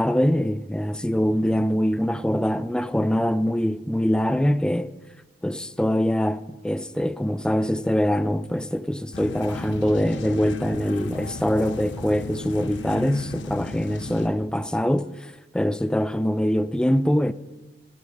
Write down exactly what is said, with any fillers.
tarde. Eh, ha sido un día muy, una jornada, una jornada muy, muy larga que pues todavía, este, como sabes, este verano pues, este, pues estoy trabajando de, de vuelta en el startup de cohetes suborbitales. Trabajé en eso el año pasado, pero estoy trabajando medio tiempo.